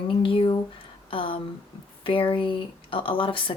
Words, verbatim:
bringing you um, very, a, a lot of success